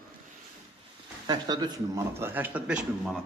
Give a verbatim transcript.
səksən üç min manata, səksən beş min manata.